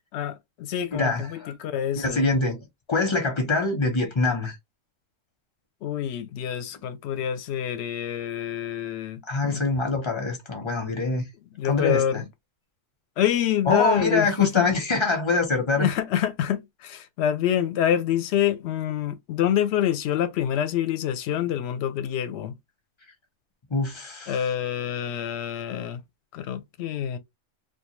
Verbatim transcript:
Ah, sí, como que Ya, muy tico de la eso. siguiente. ¿Cuál es la capital de Vietnam? Uy, Dios, ¿cuál podría ser? Eh, Ay, soy malo para esto. Bueno, diré, Yo pondré esta. peor. ¡Ay, Oh, no! mira, justamente puede acertar. Más bien, a ver, dice, mm, ¿dónde floreció la primera civilización del mundo griego? Uf. Eh, Creo que